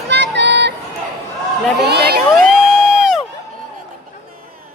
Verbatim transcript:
eleven seconds.